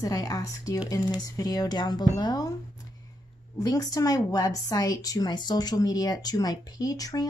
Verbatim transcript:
that I asked you in this video down below. Links to my website, to my social media, to my Patreon.